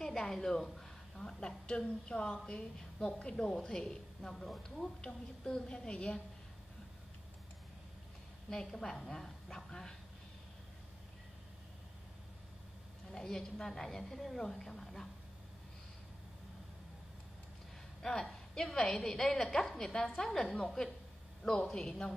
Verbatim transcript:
cái đài lượng nó đặc trưng cho cái một cái đồ thị nồng độ thuốc trong huyết tương theo thời gian. Này các bạn đọc ha. Nãy giờ chúng ta đã giải thích hết rồi, các bạn đọc. Rồi, như vậy thì đây là cách người ta xác định một cái đồ thị nồng